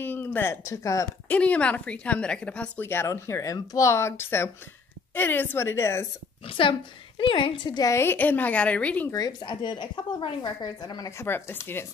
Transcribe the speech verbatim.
that took up any amount of free time that I could have possibly got on here and vlogged, so it is what it is. So anyway, today in my guided reading groups, I did a couple of running records, and I'm going to cover up the students'